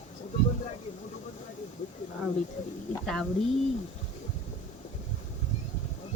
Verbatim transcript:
આવડી થઈ તાવડી